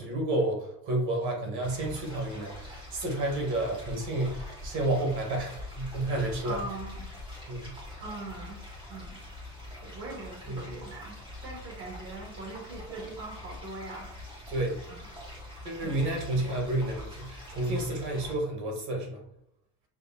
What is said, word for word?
如果我回国的话，可能要先去趟云南，四川这个重庆先往后排排，不太能吃辣。嗯嗯嗯，我也没有去过云南，但是感觉国内可以去的地方好多呀。对，就是云南、重庆啊，不是云南、重庆，重庆、四川也去过很多次，是吧？